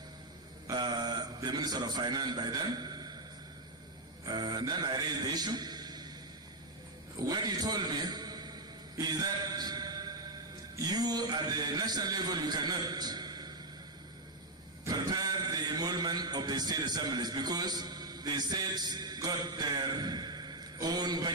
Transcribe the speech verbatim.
uh, the Minister of Finance by then. Uh, and then I raised the issue. What he told me is that you at the national level, you cannot prepare the emolument of the state assemblies because the states got their own budget.